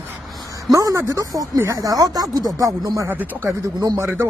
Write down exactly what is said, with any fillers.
My own, they don't fuck me. All that good or bad will not marry. They talk everything will not marry.